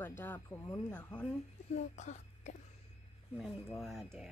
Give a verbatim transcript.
Da på munnen av hånden. Nå kakker. Men hva er det?